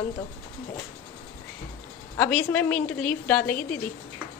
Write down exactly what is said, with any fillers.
तो अब इसमें मिंट लीफ डालेगी दीदी।